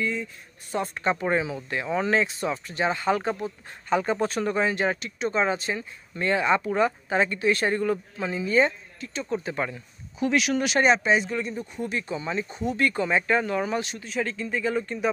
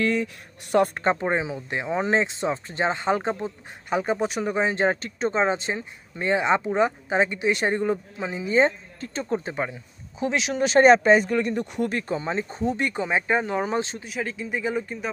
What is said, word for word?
Soft কাপড়ের মধ্যে, অনেক সফট। যারা হালকা হালকা পছন্দ করেন, যারা টিকটকার আছেন মেয়ে আপুরা, তারা কিন্তু এই শাড়িগুলো মানে নিয়ে টিকটক করতে পারেন। খুবই সুন্দর শাড়ি, আর প্রাইসগুলো কিন্তু খুবই কম, মানে খুবই কম। একটা নর্মাল সুতি শাড়ি কিনতে গেলেও কিন্তু